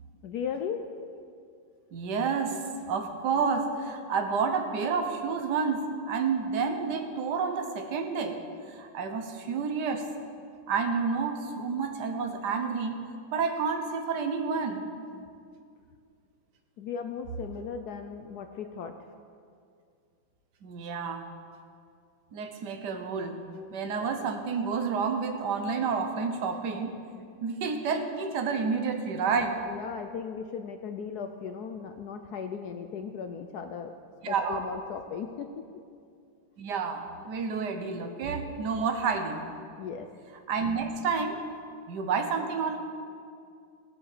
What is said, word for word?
Really? Yes, of course. I bought a pair of shoes once and then they tore on the second day. I was furious and you know so much I was angry, but I can't say for anyone. We are more similar than what we thought. Yeah, let's make a rule. Whenever something goes wrong with online or offline shopping, we'll tell each other immediately, right? Yeah, I think we should make a deal of, you know, n- not hiding anything from each other, especially Yeah, about shopping. yeah, we'll do a deal, okay? No more hiding. Yes. And next time you buy something on